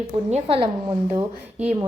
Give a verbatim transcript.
పుణ్యఫలము ముందు ఈ